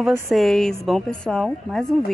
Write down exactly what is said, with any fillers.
Vocês, bom pessoal, mais um vídeo.